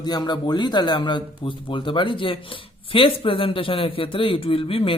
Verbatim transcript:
যদি আমরা বলি তাহলে আমরা বলতে পারি যে ফেস প্রেজেন্টেশনের ক্ষেত্রে ইট উইল বি